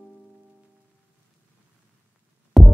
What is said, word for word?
(no speech)